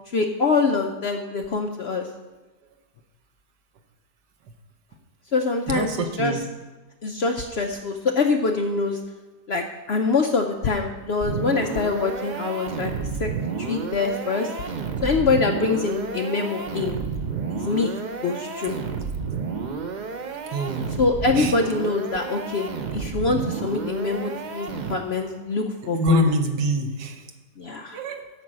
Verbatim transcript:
Through all of them, they come to us. So sometimes it's just Unfortunately, it's just stressful. So everybody knows, like, and most of the time, there was when I started working, I was like a secretary there first. So anybody that brings in a memo in, it's me it goes through. oh, So everybody knows that okay, if you want to submit a memo to this department, look for you're gonna B. meet B. Yeah.